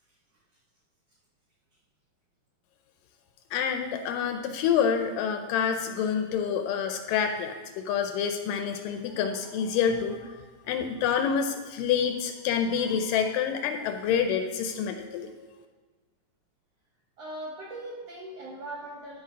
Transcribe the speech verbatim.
And uh, the fewer uh, cars going to uh, scrap yards because waste management becomes easier too, and autonomous fleets can be recycled and upgraded systematically. Uh, but do you think environmental